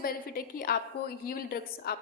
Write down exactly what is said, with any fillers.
benefit है कि आपको ये वाली ड्रग्स आप